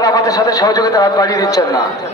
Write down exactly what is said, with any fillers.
আমাদের সাথে সহযোগিতা হাত বাড়িয়ে দিচ্ছেন না।